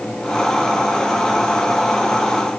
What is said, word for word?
(no speech)